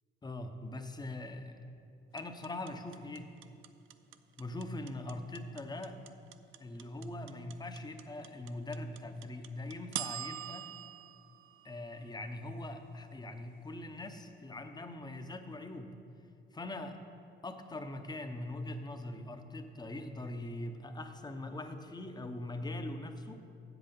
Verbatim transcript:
اه بس آه، انا بصراحه بشوف ايه، بشوف ان ارتيتا ده اللي هو ما ينفعش يبقى المدرب بتاع الفريق ده، ينفع يبقى آه يعني هو، يعني كل الناس عندها مميزات وعيوب. فانا اكتر مكان من وجهة نظري ارتيتا يقدر يبقى احسن واحد فيه او مجاله نفسه